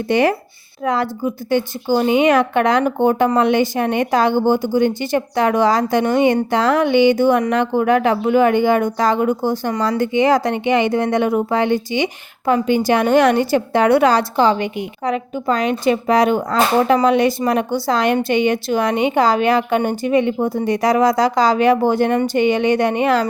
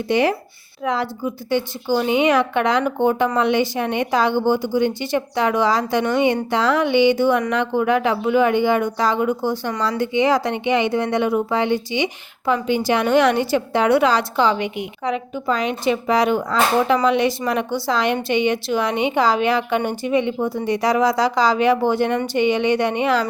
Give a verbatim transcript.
అయితే రాజ్ గుర్తు తెచ్చుకొని అక్కడ కోట మల్లేష్ అనే తాగుబోతు గురించి చెప్తాడు. అతను ఎంత లేదు అన్నా కూడా డబ్బులు అడిగాడు తాగుడు కోసం. అందుకే అతనికి ఐదు వందల రూపాయలు ఇచ్చి పంపించాను అని చెప్తాడు రాజ్ కావ్యకి. కరెక్ట్ పాయింట్ చెప్పారు. ఆ కోట మల్లేష్ మనకు సాయం చెయ్యొచ్చు అని కావ్య అక్కడి నుంచి వెళ్ళిపోతుంది. తర్వాత కావ్య భోజనం చేయలేదని ఆమె